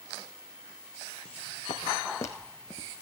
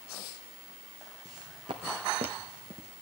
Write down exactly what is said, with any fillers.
(no speech)